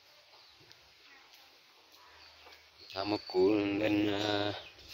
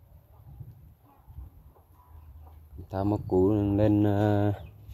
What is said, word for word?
thả một cú lên